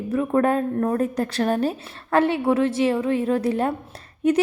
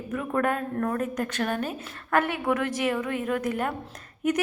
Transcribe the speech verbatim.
ಇಬ್ಬರು ಕೂಡ ನೋಡಿದ ತಕ್ಷಣವೇ ಅಲ್ಲಿ ಗುರೂಜಿಯವರು ಇರೋದಿಲ್ಲ. ಇದೇ